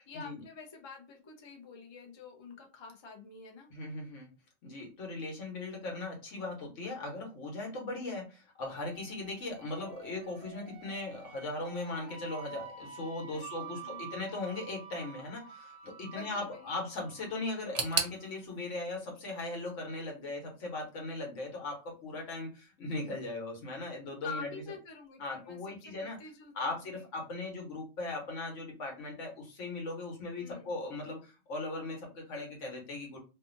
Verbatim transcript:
ये जी, आपने वैसे बात बिल्कुल सही बोली है, जो उनका ख़ास आदमी है ना। हुँ, हुँ, हुँ। जी, तो रिलेशन बिल्ड करना अच्छी बात होती है, अगर हो जाए तो बढ़िया है। अब हर किसी के देखिए मतलब एक ऑफ़िस में कितने हज़ारों में मान के चलो हज़ा सौ दो सौ कुछ तो इतने तो होंगे एक टाइम में, है ना? तो इतने वही, आप वही। आप सबसे तो नहीं अगर मान के चलिए सुबेरे आए और सबसे हाय हेलो करने लग गए, सबसे बात करने लग गए, तो आपका पूरा टाइम निकल जाएगा उसमें, है ना? दो दो काम मिनट ही भी क्या सब करूँगी हाँ, फिर तो मैं, वही सबसे चीज़ है ना, मिलती-जुलती आप सिर्फ़ अपने जो ग्रुप है, अपना जो डिपार्टमेंट है, उससे ही मिलोगे, उसमें भी हुँ। सबको मतलब ऑल ओवर में सबके खड़े के कह देते हैं कि गुड